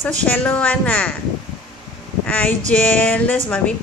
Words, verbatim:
So shallow one ah. I jealous, mommy